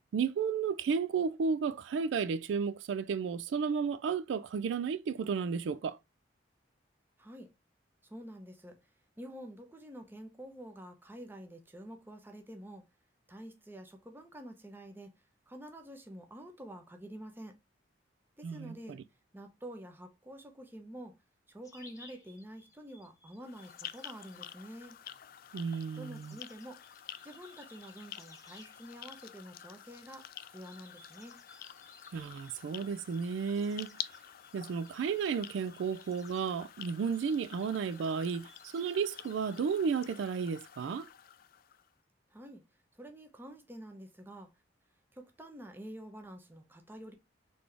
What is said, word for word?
日本の健康法が海外で注目されても、そのまま合うとは限らないってことなんでしょうか？はい、そうなんです。日本独自の健康法が海外で注目はされても、体質や食文化の違いで必ずしも合うとは限りません。でああ、すので、やっぱり。納豆や発酵食品も消化に慣れていない人には合わないことがあるんですね。うーどのん。国でも自分たちの文化や体質に合わせての調整が必要なんですね。ああ、そうですね。で、その海外の健康法が日本人に合わない場合、そのリスクはどう見分けたらいいですか？はい、それに関してなんですが、極端な栄養バランスの偏り、